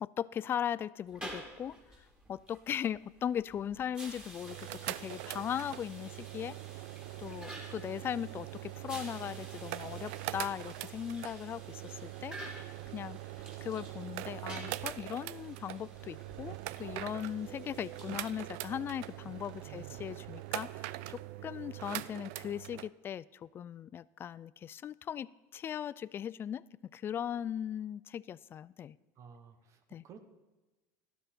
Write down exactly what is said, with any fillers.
어떻게 살아야 될지 모르겠고 어떻게 어떤 게 좋은 삶인지도 모르겠고 되게 방황하고 있는 시기에 또 또 내 삶을 또 어떻게 풀어나가야 될지 너무 어렵다 이렇게 생각을 하고 있었을 때 그냥 그걸 보는데 '아 이거 이런 방법도 있고 또 이런 세계가 있구나.' 하면서 약간 하나의 그 방법을 제시해 주니까 쪼끔 저한테는 그 시기 때 조금 약간 이렇게 숨통이 트여지게 해 주는 약간 그런 책이었어요. 네. 아 뭐 네. 그렇